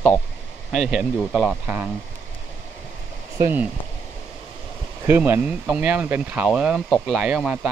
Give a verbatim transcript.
ตกให้เห็นอยู่ตลอดทางซึ่งคือเหมือนตรงนี้มันเป็นเขาแล้วน้ำตกไหลออกมา